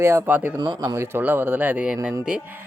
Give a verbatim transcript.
பார்த்துட்டு இருந்தோம். நமக்கு சொல்ல வரதில்ல அது என்னன்ட்டு.